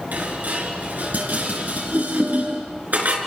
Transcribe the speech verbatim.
(no speech)